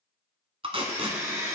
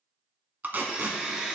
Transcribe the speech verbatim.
(no speech)